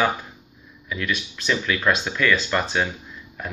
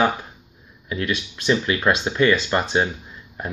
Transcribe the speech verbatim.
up, and you just simply press the Pierce button, and